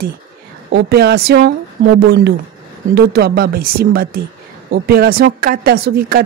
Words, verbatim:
te. Opération Mobondo ndoto ababa isimba te. Opération Kata soki Kata